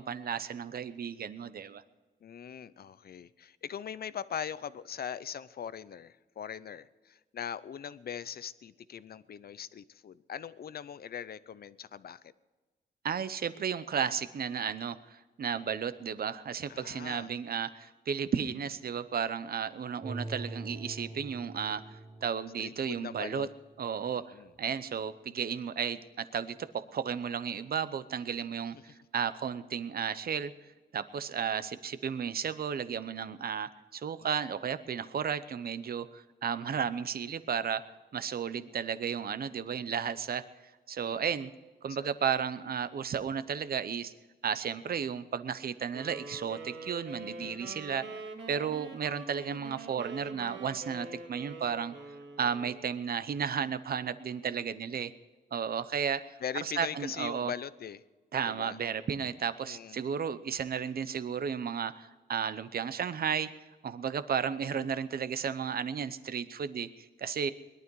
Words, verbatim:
Panlasa ng kaibigan mo, 'di ba? Hmm, okey. Eh, kung may maipapayo ka ba sa isang foreigner foreigner na unang beses titikim ng Pinoy street food, anong una mong ire-recommend tsaka bakit? Ay, siyempre yung classic na na ano, na balot, 'di ba? Kasi 'pag Ah, sinabing, ah, Pilipinas, 'di ba, parang, ah, unang-una talagang iisipin yung, ah, tawag street dito, food yung na balot, balot, oo. mm. Ayan, so pigain mo ay, ah, tawag dito, pokpokin mo lang yung ibabaw, tanggalin mo yung, ah, konting, ah, shell, tapos, ah, sipsipin mo yung sabaw, lagyan mo ng, ah, suka o kaya pinakurat, yung medyo, ah, maraming sili para mas solid talaga yung ano, 'di ba, yung lasa. So Mm. ayun, kumbaga parang, ah, u sa una talaga is, ah, siyempre yung 'pag nakita nila exotic yun, mandidiri sila. Pero meron talagang mga foreigner na once na natikman yun parang, ah, may time na hinahanap-hanap din talaga nila, eh. Oo, kaya Very para Pinoy sa'kin kasi yung oo. balot, eh, 'di Tama, ba? very Pinoy. Tapos Mm. siguro isa na rin din siguro yung mga, ah, lumpiang Shanghai o kumbaga parang meron na rin talaga sa mga ano niyan, street food, eh. Kasi